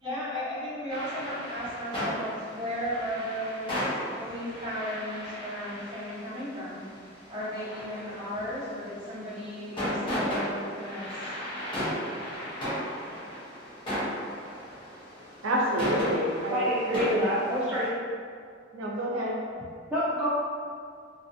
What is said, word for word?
Yeah, I, I think we also have to ask ourselves, where are those belief patterns around the family coming from? Are they even ours, or did somebody Absolutely. I agree with that. Oh, sorry. No, go ahead. No, go.